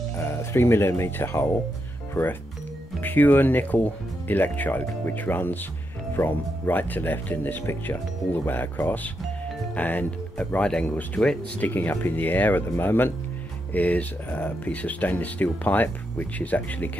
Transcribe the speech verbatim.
uh, three millimeter hole for a pure nickel electrode, which runs from right to left in this picture all the way across, and at right angles to it, sticking up in the air at the moment, is a piece of stainless steel pipe which is actually